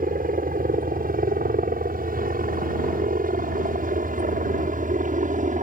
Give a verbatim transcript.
(no speech)